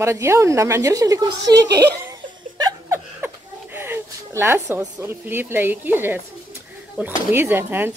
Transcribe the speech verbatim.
ديالنا ما نديروش عليكم الشيكي. لا صوص والفليفله هي كي جات والخبيزات ها انت